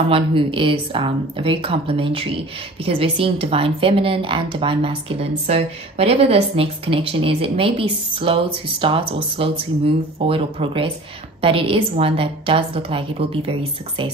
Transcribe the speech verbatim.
someone who is um, very complementary, because we're seeing divine feminine and divine masculine. So whatever this next connection is, it may be slow to start or slow to move forward or progress, but it is one that does look like it will be very successful.